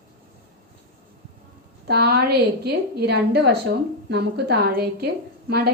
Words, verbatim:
താഴേക്ക് ഈ രണ്ട് വശവും നമുക്ക് താഴേക്ക് മടക്കി